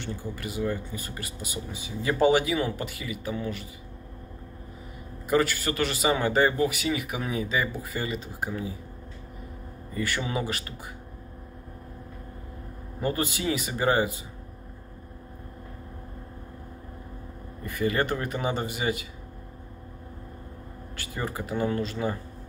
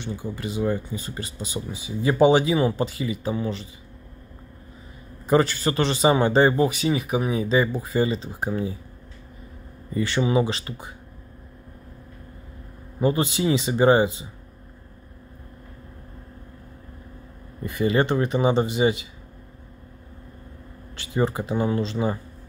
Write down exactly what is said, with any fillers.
призывает, не суперспособности. Где паладин, он подхилить там может. Короче, все то же самое. Дай бог синих камней, дай бог фиолетовых камней. И еще много штук. Но тут синие собираются. И фиолетовый-то надо взять. Четверка-то нам нужна.